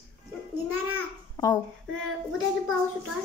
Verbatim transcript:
दिनारा. हो. उद्याचा पाऊस होता.